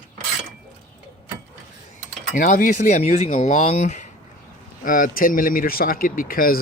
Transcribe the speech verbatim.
And obviously I'm using a long uh, ten millimeter socket because